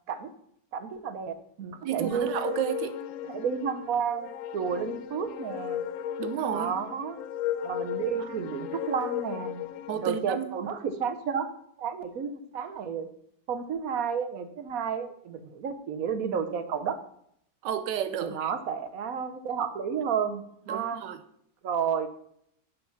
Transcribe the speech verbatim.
cảnh cảnh rất là đẹp. Đi chùa rất là ok chị. Đi tham quan chùa Linh Phước nè. Đúng rồi. Đó. Mà mình đi thiền viện Trúc Lâm nè. Hồ Tuyền Lâm. Hồ Nước thì sáng sớm, sáng ngày thứ sáng ngày hôm thứ hai, ngày thứ hai thì mình nghĩ là chị nghĩ là đi đồi chè Cầu Đất. Ok, được. Thì nó sẽ sẽ hợp lý hơn. Đúng à. rồi. Rồi